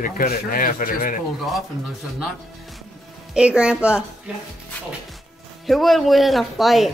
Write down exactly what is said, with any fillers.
Cut it sure in half in a minute. Pulled off and there's a nut. Hey, Grandpa. Yeah. Oh. Who would win in a fight?